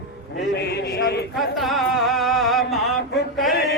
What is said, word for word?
मेरी शफ़क़त माफ़ कर।